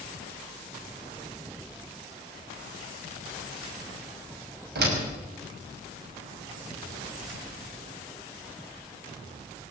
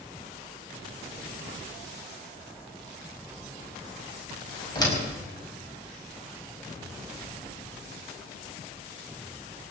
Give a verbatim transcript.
(no speech)